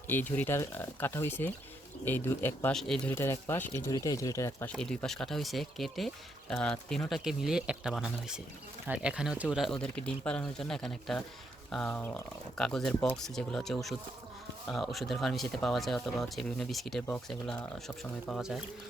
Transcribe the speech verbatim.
এই ঝুড়িটার কাটা হয়েছে এই দু এক পাশ, এই ঝুড়িটার এক পাশ, এই ঝুড়িটা এই ঝুড়িটার এক পাশ, এই দুই পাশ কাটা হয়েছে, কেটে তিনোটাকে মিলিয়ে একটা বানানো হয়েছে। আর এখানে হচ্ছে ওরা ওদেরকে ডিম পাড়ানোর জন্য এখানে একটা কাগজের বক্স, যেগুলো হচ্ছে ওষুধ ওষুধের ফার্মেসিতে পাওয়া যায়, অথবা হচ্ছে বিভিন্ন বিস্কিটের বক্স, এগুলো সবসময় পাওয়া যায়।